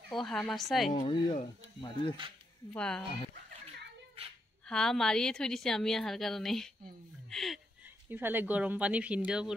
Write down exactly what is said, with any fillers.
ओ हां मारसाय ओ इयो मारि बा हां मारिए थৈ দিছে আমি আহাৰ কাৰণে ইফালে গৰম পানী ভিন্দো